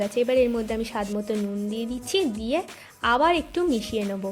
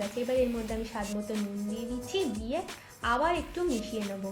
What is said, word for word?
আচ্ছা, এবার এর মধ্যে আমি স্বাদ মতো নুন দিয়ে দিচ্ছি, দিয়ে আবার একটু মিশিয়ে নেবো।